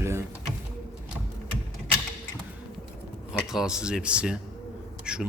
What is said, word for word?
Hatasız hepsi. Şunu